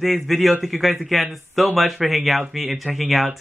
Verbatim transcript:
today's video. Thank you guys again so much for hanging out with me and checking out